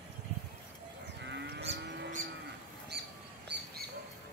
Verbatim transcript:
(no speech)